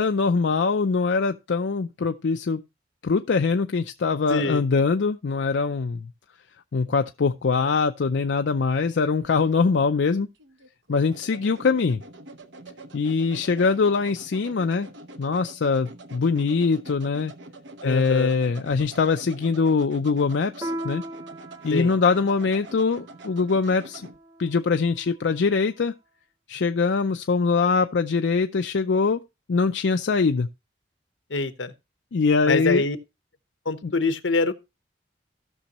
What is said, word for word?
normal, não era tão propício para o terreno que a gente estava Sim. andando, não era um um quatro por quatro, nem nada mais, era um carro normal mesmo, mas a gente seguiu o caminho. E chegando lá em cima, né, nossa, bonito, né, Aham. eh, a gente estava seguindo o Google Maps, né, e num Sim. dado momento o Google Maps pediu pra gente ir pra direita, chegamos, fomos lá pra direita e chegou, não tinha saída. Eita. E Mas aí aí, ponto turístico ele era o